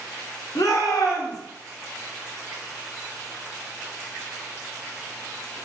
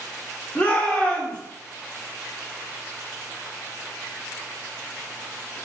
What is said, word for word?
Stand!